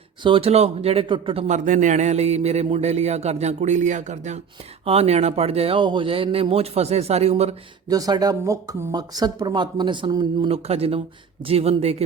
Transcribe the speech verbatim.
ਸੋਚ ਲਓ ਜਿਹੜੇ ਟੁੱਟ ਟੁੱਟ ਮਰਦੇ ਨਿਆਣਿਆਂ ਲਈ, ਮੇਰੇ ਮੁੰਡੇ ਲਈ ਆ ਕਰ ਜਾਂ ਕੁੜੀ ਲਈ ਆ ਕਰ ਜਾਂ ਆਹ ਨਿਆਣਾ ਪੜ੍ਹ ਜਾਏ, ਉਹ ਹੋ ਜਾਏ, ਇੰਨੇ ਮੋਹ 'ਚ ਫਸੇ ਸਾਰੀ ਉਮਰ। ਜੋ ਸਾਡਾ ਮੁੱਖ ਮਕਸਦ ਪਰਮਾਤਮਾ ਨੇ ਸਾਨੂੰ ਮਨੁੱਖਾ ਜਿਹਨੂੰ ਜੀਵਨ ਦੇ ਕੇ